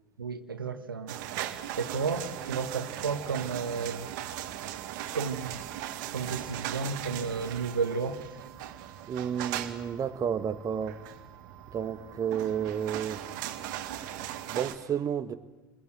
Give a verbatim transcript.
Oui, exactement. Et toi, tu vas faire quoi comme, euh, comme, comme décision, comme euh, nouvelle loi? Hmm, d'accord, d'accord. Donc, euh, dans ce monde